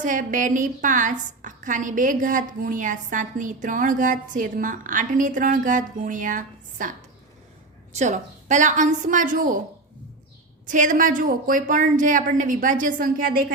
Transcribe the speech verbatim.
છે બે ની પાંચ આખાની બે ઘાત ગુણ્યા સાતની ત્રણ ઘાત છેદમાં આઠની ત્રણ ઘાત ગુણ્યા સાત. ચલો પહેલાં અંશમાં જુઓ, છેદમાં જુઓ, કોઈ પણ જે આપણને વિભાજ્ય સંખ્યા દેખાય